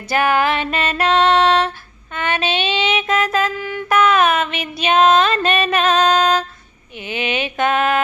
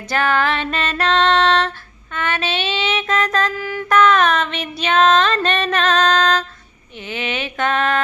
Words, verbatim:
गजानना अनेकदन्ता विद्यानना एका